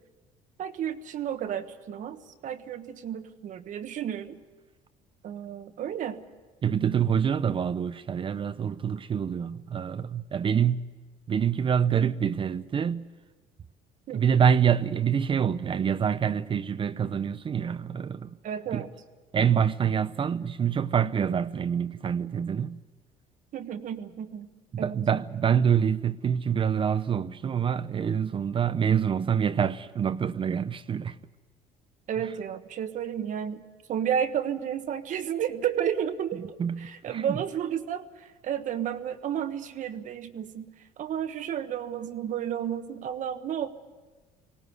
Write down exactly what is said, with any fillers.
Belki yurt dışında o kadar tutunamaz. Belki yurt içinde tutunur diye düşünüyorum. Ee, öyle. Ya bir de tabii hocana da bağlı o işler ya biraz ortalık şey oluyor. Ee, ya benim benimki biraz garip bir tezdi. Hı. Bir de ben ya- bir de şey oldu yani yazarken de tecrübe kazanıyorsun ya. Evet, e, bir- evet. En baştan yazsan şimdi çok farklı yazarsın eminim ki sen de tezini. Ben, Evet. ben, ben de öyle hissettiğim için biraz rahatsız olmuştum ama elin sonunda mezun olsam yeter noktasına gelmiştim. Evet ya, bir şey söyleyeyim mi? Yani son bir ay kalınca insan kesinlikle böyle oluyor. Ya bana sorarsan evet, yani ben böyle aman hiçbir yeri değişmesin. Aman şu şöyle olmasın, bu böyle olmasın. Allah'ım ne olur.